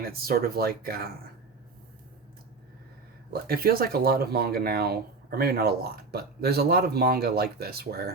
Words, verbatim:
it's sort of like, uh, it feels like a lot of manga now, or maybe not a lot, but there's a lot of manga like this where